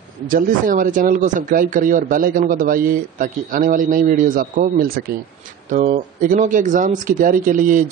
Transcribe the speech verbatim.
जल्दी से हमारे चैनल को सब्सक्राइब करिए और बेल आइकन को दबाइए ताकि आने वाली नई वीडियोस आपको मिल सकें। तो इग्नू के एग्ज़ाम्स की तैयारी के लिए